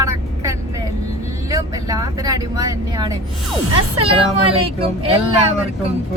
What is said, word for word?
കണക്കന്നെല്ലാം എല്ലാത്തിനും അടിമ തന്നെയാണ്. അസ്സലാമു അലൈക്കും എല്ലാവർക്കും.